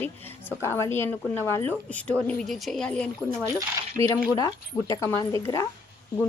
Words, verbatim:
so కావాలి అనుకున్న వాళ్ళు, స్టోర్ని విజిట్ చేయాలి అనుకున్న వాళ్ళు బీరంగూడ గుట్ట కమాన్ దగ్గర